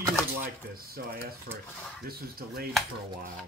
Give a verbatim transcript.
You would like this, so I asked for it. This was delayed for a while.